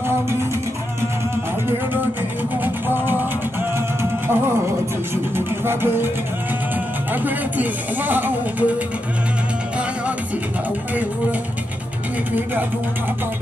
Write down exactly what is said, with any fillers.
I